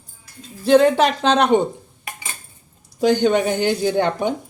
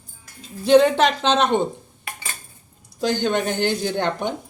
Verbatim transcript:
जिरे टाकणार आहोत. तर हे बघा, हे जिरे आपण